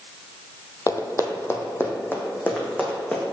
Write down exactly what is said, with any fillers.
(no speech)